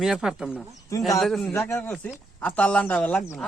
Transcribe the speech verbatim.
আমি আর পারতাম না। তুমি যা যা করছি আর তার লান্ডা লাগবে না।